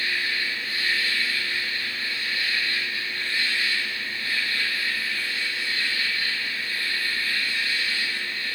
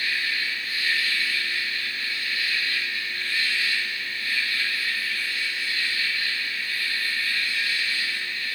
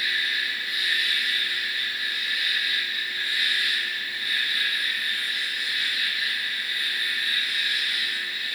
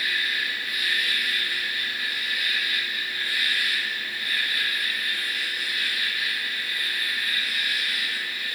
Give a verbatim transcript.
(no speech)